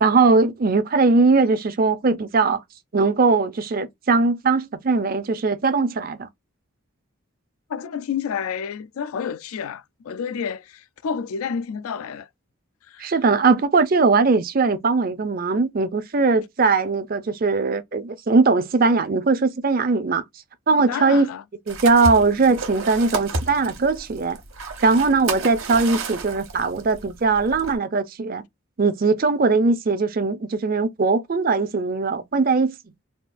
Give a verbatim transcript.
然后愉快的音乐就是说会比较能够就是将当时的氛围就是带动起来的。哇，这么听起来真好有趣啊！我都有点迫不及待那天的到来了。是的，啊，不过这个我还得需要你帮我一个忙，你不是在那个就是呃很懂西班牙，你会说西班牙语吗？帮我挑一些当然了。比较热情的那种西班牙的歌曲，然后呢，我再挑一些就是法国的比较浪漫的歌曲，以及中国的一些就是就是那种国风的一些音乐混在一起。